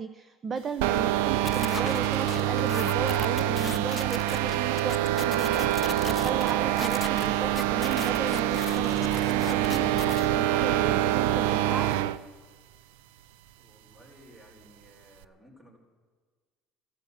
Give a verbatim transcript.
بدل ما تمسك الموبايل وتقعد تقلب وتدور عليه، لأن الموضوع ده هيستهلك منك وقت كتير جدًا، هيخلّي عقلك يركّز بشكل كمان بدل ما يشتغل